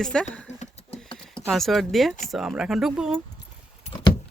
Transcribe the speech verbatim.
Password দিয়ে। So আমরা এখন ঢুকবো।